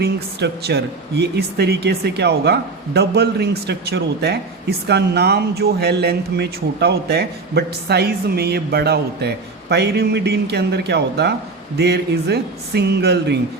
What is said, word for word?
Ring structure, ये इस तरीके से क्या होगा, डबल रिंग स्ट्रक्चर होता है। इसका नाम जो है लेंथ में छोटा होता है बट साइज में ये बड़ा होता है। पाइरिमिडीन के अंदर क्या होता, there is a single ring,